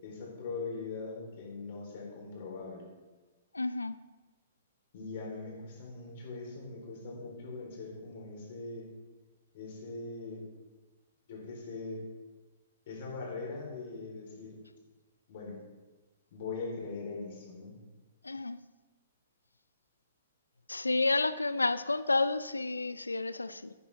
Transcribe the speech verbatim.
esa probabilidad que no sea comprobable. Y a mí me cuesta mucho eso, me cuesta mucho vencer como ese, ese, yo qué sé, esa barrera de decir, bueno, voy a creer en eso, ¿no? Sí, a lo que me has contado, sí, sí eres así.